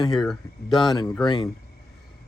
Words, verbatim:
here done and green.